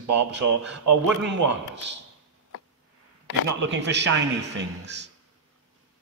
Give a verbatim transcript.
bobs or, or wooden ones. He's not looking for shiny things.